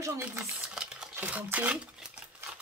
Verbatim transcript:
J'en ai dix. J'ai compté.